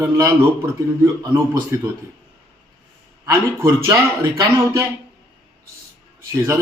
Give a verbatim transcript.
लोकप्रतिनिधी अनुपस्थित होते आणि खुर्च्या रिकाम्या होत्या. शेजारी